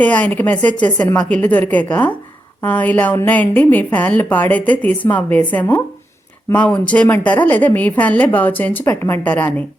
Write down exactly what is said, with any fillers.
ఆయనకి మెసేజ్ చేశాను మాకు ఇల్లు దొరికాక, ఇలా ఉన్నాయండి మీ ఫ్యాన్లు పాడైతే తీసి మా వేసాము, మా ఉంచేయమంటారా లేదా మీ ఫ్యాన్లే బాగు చేయించి పెట్టమంటారా అని.